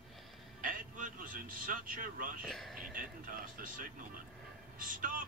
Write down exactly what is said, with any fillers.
Edward was in such a rush, he didn't ask the signalman. Stop!